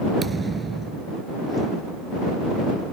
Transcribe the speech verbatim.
(no speech)